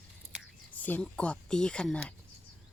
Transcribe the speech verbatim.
เสียงกรอบดีขนาด